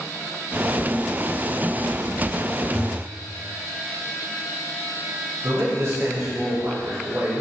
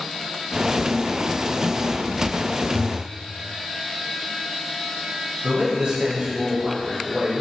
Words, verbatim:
The lake descends full like a blade